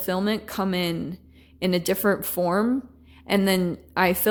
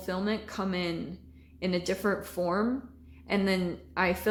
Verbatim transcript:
fulfillment come in in a different form, and then I feel